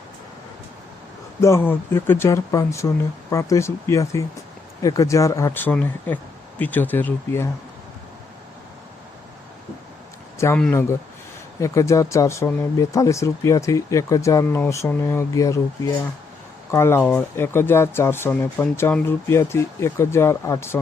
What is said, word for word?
દાહોદ એક હજાર પાંચસો ને પાંત્રીસ રૂપિયાથી એક હજાર આઠસો ને એક પિચોતેર રૂપિયા. જામનગર એક હજાર ચારસો ને બેતાલીસ રૂપિયાથી એક હજાર નવસો ને અગિયાર રૂપિયા. કાલાવડ એક હજાર ચારસો ને પંચાવન રૂપિયાથી એક હજાર આઠસો